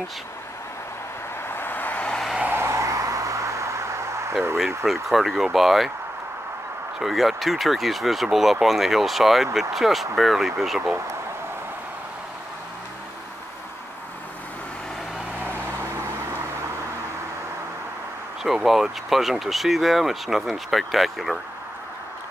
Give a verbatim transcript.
There, waiting for the car to go by. So we got two turkeys visible up on the hillside, but just barely visible. So while it's pleasant to see them, it's nothing spectacular.